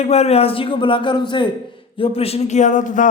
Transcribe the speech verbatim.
एक बार व्यास जी को बुलाकर उनसे जो प्रश्न किया था तथा